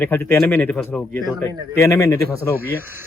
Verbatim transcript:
ਮੇਰੇ ਖਿਆਲ ਚ ਤਿੰਨ ਮਹੀਨੇ ਦੀ ਫਸਲ ਹੋ ਗਈ ਹੈ ਦੋ ਤਿੰਨ ਮਹੀਨੇ ਦੀ ਫਸਲ ਹੋ ਗਈ ਹੈ